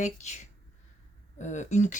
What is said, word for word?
avec euh, une clé